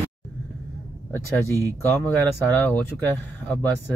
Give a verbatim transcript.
अच्छा जी, काम वगैरह सारा हो चुका है, अब बस